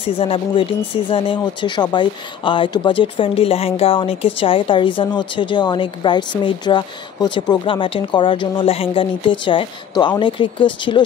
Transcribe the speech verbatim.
Season এবং wedding সিজনে হচ্ছে সবাই একটু বাজেট ফ্রেন্ডলি লেহেঙ্গা অনেকে চায়। তার রিজন হচ্ছে যে অনেক ব্রাইডস মেডরা হচ্ছে প্রোগ্রাম অ্যাটেন্ড করার জন্য লেহেঙ্গা নিতে চায়। তো অনেক রিকোয়েস্ট ছিল